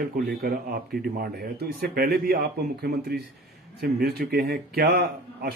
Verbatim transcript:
को लेकर आपकी डिमांड है, तो इससे पहले भी आप मुख्यमंत्री से मिल चुके हैं, क्या